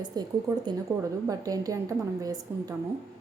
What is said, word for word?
వేస్తే ఎక్కువ కూడా తినకూడదు, బట్ ఏంటి అంటే మనం వేసుకుంటాము.